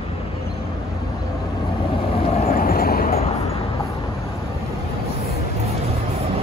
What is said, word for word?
(no speech)